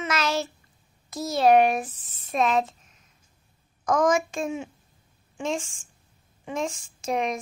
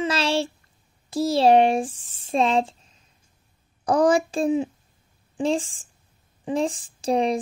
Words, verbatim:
My dears, said all the mis- misters.